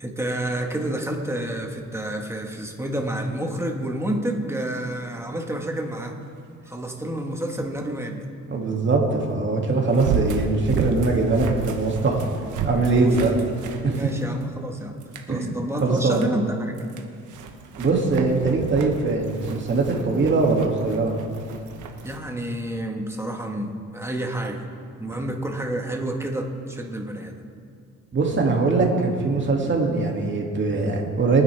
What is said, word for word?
انت كده دخلت في الت... في في اسمه ايه ده مع المخرج والمنتج، آه، عملت مشاكل معاه، خلصت لنا المسلسل من قبل ما يبدأ. بالظبط، فهو كده خلاص. يعني الفكرة إن أنا جايبها لك أنت بوظتها، أعمل إيه بقى؟ ماشي يا عم، خلاص يا عم، خلاص. طب ما تخش علينا انت حاجة كده. بص، أنت ليك طيب في المسلسلات الطويلة ولا القصيرة؟ يعني بصراحة م- أي حاجة، المهم تكون حاجة حلوة كده تشد البني آدم. بص، أنا هقول لك كان في مسلسل يعني ب- قريب